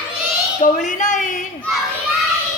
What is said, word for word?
कवळी नाही